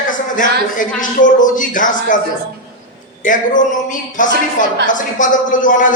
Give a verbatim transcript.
का समय ध्यान दो, एग्रिस्टोलॉजी घास का अध्ययन, एग्रोनॉमी फसल उत्पादन, फसल उत्पादन जो